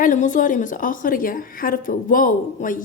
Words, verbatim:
Fe'l muzorimiz oxiriga harfi vov va